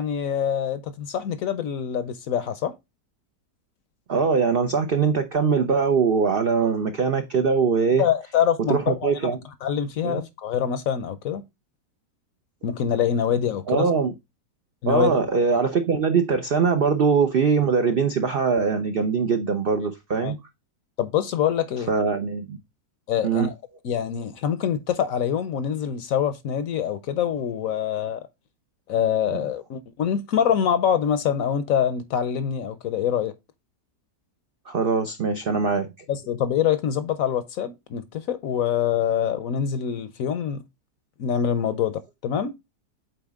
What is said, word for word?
يعني آه، انت تنصحني كده بال... بالسباحة صح؟ اه يعني انصحك ان انت تكمل بقى وعلى مكانك كده وايه، تعرف وتروح منطقة معينة مصايف يعني. ممكن اتعلم فيها في القاهرة مثلا او كده؟ ممكن نلاقي نوادي او كده؟ اه نوادي. اه آه، على فكرة نادي الترسانة برضو فيه مدربين سباحة يعني جامدين جدا برضو، فاهم؟ طب بص بقول لك ايه، فيعني آه، انا مم. يعني احنا ممكن نتفق على يوم وننزل سوا في نادي او كده و... آه، ونتمرن مع بعض مثلا، او انت تعلمني او كده، ايه رأيك؟ خلاص ماشي انا معاك. بس طب ايه رأيك نظبط على الواتساب نتفق و... وننزل في يوم نعمل الموضوع ده، تمام؟